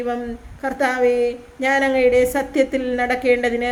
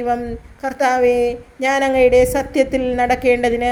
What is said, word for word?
ദൈവം കർത്താവേ, ഞാൻ അങ്ങയുടെ സത്യത്തിൽ നടക്കേണ്ടതിന്